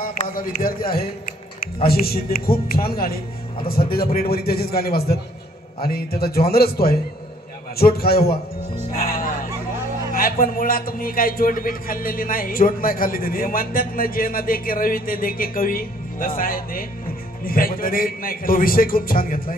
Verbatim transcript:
माझा विद्यार्थी आहे आशिष शिंदे, खूप छान गाणी आता सध्याच्या परेडवरती त्याचीच गाणी वाजतात आणि त्याचा जॉनरच तो आहे चोट खाय हुआ. काय पण मुळात मी काही चोट बीट खाल्लेली नाही, चोट नाही खाल्ली त्यांनी. म्हणतात ना जे ना देखे रवी ते देखे कवी, तसं आहे ते. तो विषय खूप छान घेतलाय.